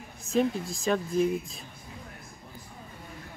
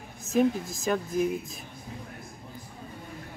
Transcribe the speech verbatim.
семь пятьдесят девять.